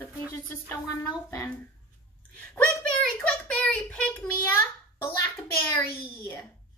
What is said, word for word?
The pages just don't want to open. Quickberry, Quickberry, pick Mia. Blackberry.